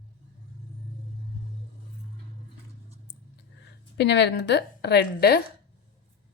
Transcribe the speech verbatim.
പിന്നെ വരുന്നത് റെഡ്,